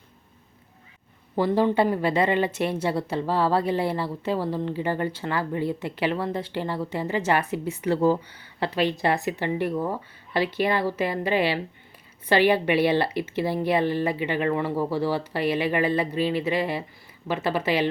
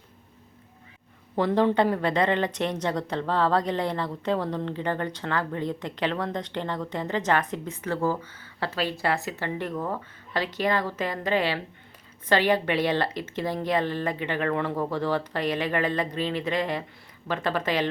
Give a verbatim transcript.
ಒಂದೊಂದು time weather ಎಲ್ಲ change ಆಗುತ್ತಲ್ವ, ಆವಾಗೆಲ್ಲ ಏನಾಗುತ್ತೆ ಒಂದೊಂದು ಗಿಡಗಳು ಚೆನ್ನಾಗಿ ಬೆಳೆಯುತ್ತೆ. ಕೆಲವೊಂದಷ್ಟು ಏನಾಗುತ್ತೆ ಅಂದರೆ ಜಾಸ್ತಿ ಬಿಸಿಲಿಗೋ ಅಥವಾ ಈ ಜಾಸ್ತಿ ಥಂಡಿಗೋ ಅದಕ್ಕೇನಾಗುತ್ತೆ ಅಂದರೆ ಸರಿಯಾಗಿ ಬೆಳೆಯಲ್ಲ. ಇದ್ಕಿದಂಗೆ ಅಲ್ಲೆಲ್ಲ ಗಿಡಗಳು ಒಣಗೋಗೋದು ಅಥವಾ ಎಲೆಗಳೆಲ್ಲ ಗ್ರೀನ್ ಇದ್ದರೆ ಬರ್ತಾ ಬರ್ತಾ ಎಲ್ಲ